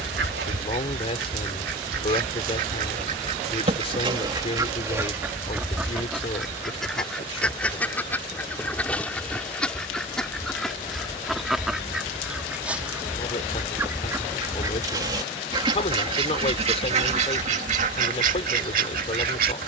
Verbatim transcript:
Among best and the rest of us have the, the saying that hearing is a almost universal difficulty structure. Moderate technical capacity or motion. Coming there did not wait for a seven-minute waiting, and an appointment was made for eleven o'clock.